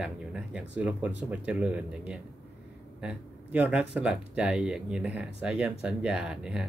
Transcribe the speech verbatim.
ดังอยู่นะอย่างสุรพลสมบัติเจริญอย่างเงี้ยนะยอดรักสลักใจอย่างนี้นะฮะสายันสัญญาเนี่ยฮะ